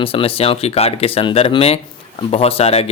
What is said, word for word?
समस्याओं की कार्ड के संदर्भ में बहुत सारा